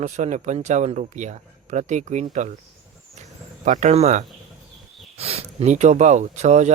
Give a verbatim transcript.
ત્રણસો ને પંચાવન રૂપિયા પ્રતિ ક્વિન્ટલ. પાટણમાં નીચો ભાવ છ હજાર